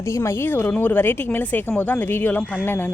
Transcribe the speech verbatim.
அதிகமாகி ஒரு நூறு வெரைட்டிக்கு மேலே சேர்க்கும் போது தான் அந்த வீடியோலாம் பண்ணேன் நான்.